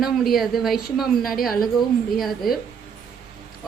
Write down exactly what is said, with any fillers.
பண்ண முடியாது, வைஷுமா முன்னாடி அழுகவும் முடியாது.